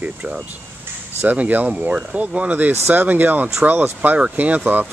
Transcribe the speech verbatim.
jobs. Seven gallon mortar. Pulled one of these seven gallon trellis pyracantha off